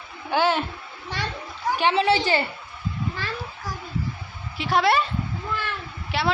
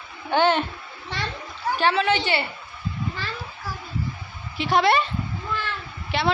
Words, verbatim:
এ কেমন হয়েছে? কি খাবে?